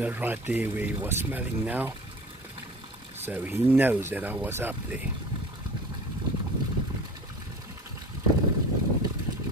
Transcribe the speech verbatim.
Right there where he was smelling now. So he knows that I was up there.